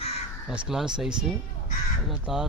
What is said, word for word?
First class size. அதில் தார்